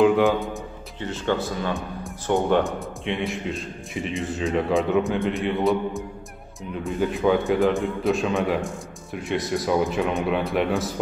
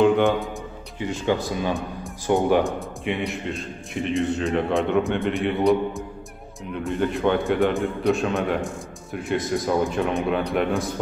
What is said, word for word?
Orada giriş qapısından solda geniş bir ikili yüzücüyle qardırop mebeli yığılıb. Hündürlüyü də kifayət qədərdir. Döşəmədə Türkiyə istehsalı keramik qranitlərdən istifadə